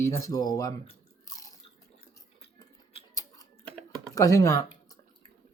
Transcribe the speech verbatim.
Let's go one. Kasi nga